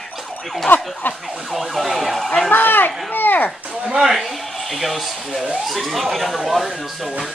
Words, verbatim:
Hey, Mike, come here. Hey, Mike. It goes sixteen feet underwater and it'll still work.